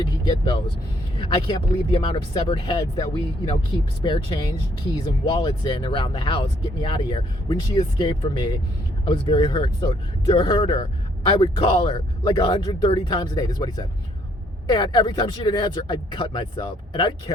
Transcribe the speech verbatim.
did he get those? I can't believe the amount of severed heads that we, you know, keep spare change, keys, and wallets in around the house. Get me out of here. When she escaped from me, I was very hurt. So to hurt her, I would call her like one hundred thirty times a day. This is what he said. And every time she didn't answer, I'd cut myself. And I'd kill